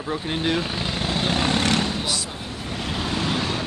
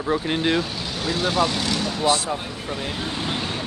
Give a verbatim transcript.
Broken into.